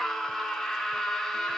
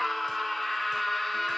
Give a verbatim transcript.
(no speech)